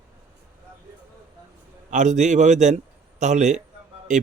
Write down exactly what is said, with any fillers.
আর যদি এভাবে দেন তাহলে